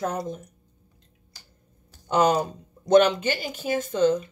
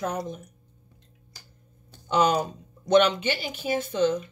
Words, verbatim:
traveling. Um, what I'm getting, Cancer,